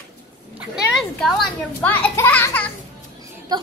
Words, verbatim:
There is gum on your butt.